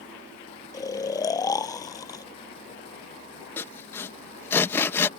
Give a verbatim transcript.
(no speech)